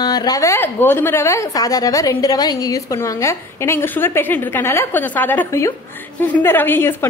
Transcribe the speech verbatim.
ரவை, கோதுமை ரவை, சாதா ரவை ரெண்டு ரவை இங்க யூஸ் பண்ணுவாங்க. ஏன்னா இங்க சுகர் பேஷண்ட் இருக்கனால கொஞ்சம் சாதா ரவையும் இந்த ரவையும் யூஸ் பண்ணுவாங்க.